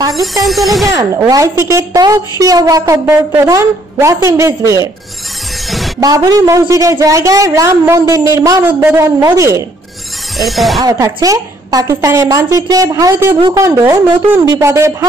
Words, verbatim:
পাকিস্তান চলে যান ওআইসিকে টপ শিয়া ওয়াকফ বোর্ড প্রধান ওয়াসিম রিজভীর। বাবরি মসজিদের জায়গায় রাম মন্দির নির্মাণ উদ্বোধন মোদির। এরপর আরো থাকছে পাকিস্তানের মানচিত্রে ভারতীয় ভূখণ্ড নতুন বিপদে।